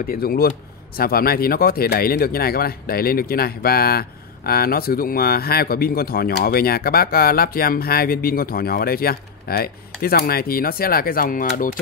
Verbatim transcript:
tiện dụng luôn. Sản phẩm này thì nó có thể đẩy lên được như này các bác này, đẩy lên được như này, và à, nó sử dụng à, hai quả pin con thỏ nhỏ. Về nhà các bác à, lắp cho em hai viên pin con thỏ nhỏ vào đây chưa? Đấy, cái dòng này thì nó sẽ là cái dòng đồ chơi